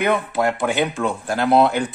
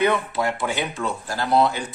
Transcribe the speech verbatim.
Pues, por ejemplo, tenemos el